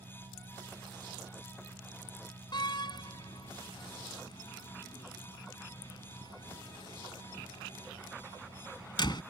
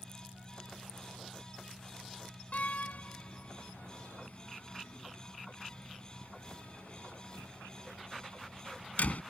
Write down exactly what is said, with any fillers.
(no speech)